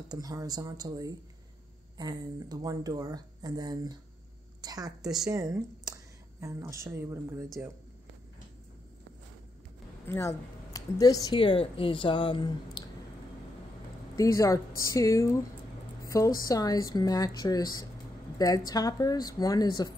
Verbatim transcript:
them horizontally, and the one door, and then tack this in, and I'll show you what I'm going to do. Now, this here is, um, these are two full-size mattress bed toppers. One is a